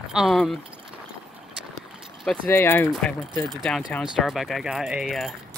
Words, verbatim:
Um, but today I, I went to the downtown Starbucks. I got a uh,